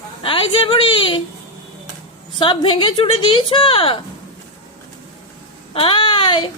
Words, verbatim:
এই যে বুড়ি, সব ভেঙে চুড়ে দিয়েছ? আয়